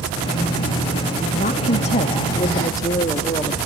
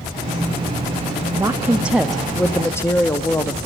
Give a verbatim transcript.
Not content with the material world of